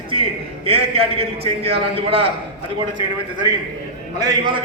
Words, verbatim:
ఏ కేటగిరీలు change చేయాలని కూడా అది కూడా చేయడం అయితే జరిగింది. అలాగే ఇవాళ